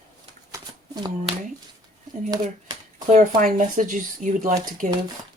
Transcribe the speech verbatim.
Alright. Any other clarifying messages you would like to give